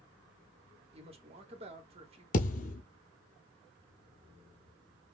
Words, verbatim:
You must walk about for a few